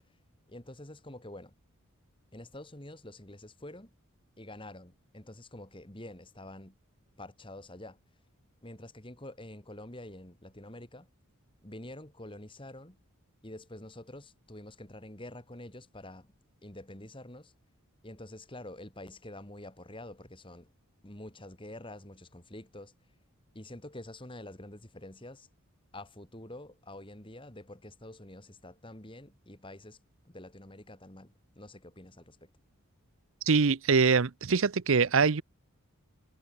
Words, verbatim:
Y entonces es como que, bueno, en Estados Unidos los ingleses fueron y ganaron. Entonces como que bien, estaban parchados allá. Mientras que aquí en, Co- en Colombia y en Latinoamérica vinieron, colonizaron y después nosotros tuvimos que entrar en guerra con ellos para independizarnos. Y entonces, claro, el país queda muy aporreado porque son muchas guerras, muchos conflictos. Y siento que esa es una de las grandes diferencias a futuro, a hoy en día, de por qué Estados Unidos está tan bien y países de Latinoamérica tan mal. No sé qué opinas al respecto. Sí, eh, fíjate que hay